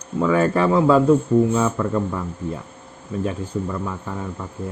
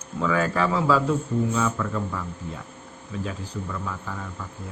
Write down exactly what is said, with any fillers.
Mereka membantu bunga berkembang biak, menjadi sumber makanan bagi